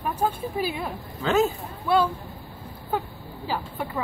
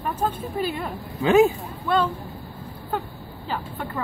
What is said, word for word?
That's actually pretty good. Really? Well, for, yeah, for karate.